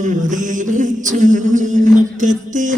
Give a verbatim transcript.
മക്കത്തെ